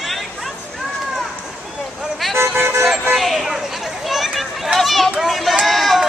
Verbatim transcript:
That's what we need.